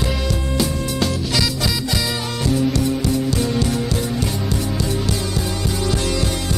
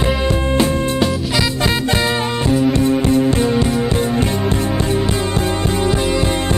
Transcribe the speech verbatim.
(no speech)